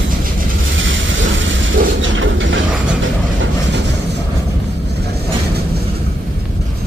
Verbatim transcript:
(no speech)